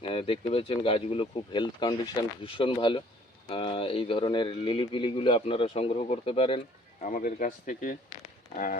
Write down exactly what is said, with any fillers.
দেখতে পাচ্ছেন গাছগুলো খুব হেলথ কন্ডিশন ভীষণ ভালো। এই ধরনের লিলি পিলিগুলো আপনারা সংগ্রহ করতে পারেন আমাদের কাছ থেকে।